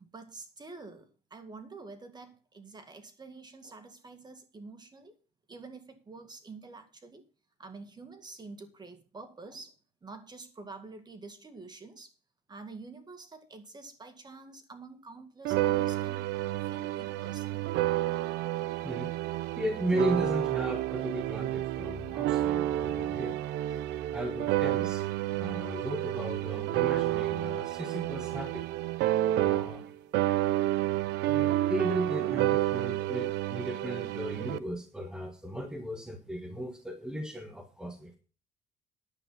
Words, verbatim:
But still, I wonder whether that exa- explanation satisfies us emotionally, even if it works intellectually. I mean, humans seem to crave purpose, not just probability distributions, and a universe that exists by chance among countless others can feel impersonal. Mhm. Yet meaning doesn't have to be granted from outside. Okay. Albert Ellis uh, wrote about uh, imagining uh, Sisyphus happy. Uh, Even in a different, indifferent uh, universe, perhaps the multiverse simply removes the illusion of cosmic.